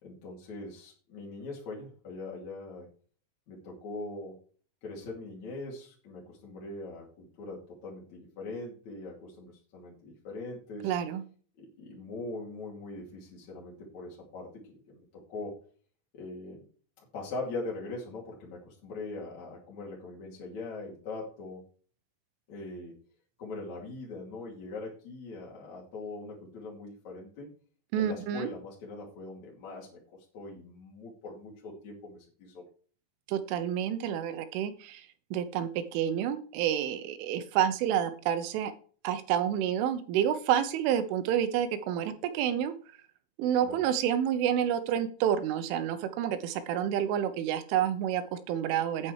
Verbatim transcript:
Entonces, mi niñez fue allá, allá, allá me tocó crecer mi niñez, que me acostumbré a cultura totalmente diferente, a costumbres totalmente diferentes, Claro. y, y muy, muy, muy difícil, sinceramente, por esa parte que, que me tocó eh, pasar ya de regreso, ¿no? Porque me acostumbré a, a cómo era la convivencia allá, el trato, eh, cómo era la vida, ¿no? Y llegar aquí a, a toda una cultura muy diferente. En la Ujú. escuela, más que nada, fue donde más me costó y muy, por mucho tiempo me sentí solo. Totalmente, la verdad que de tan pequeño eh, es fácil adaptarse a Estados Unidos. Digo fácil desde el punto de vista de que como eres pequeño, no Claro, conocías muy bien el otro entorno, o sea, no fue como que te sacaron de algo a lo que ya estabas muy acostumbrado, eras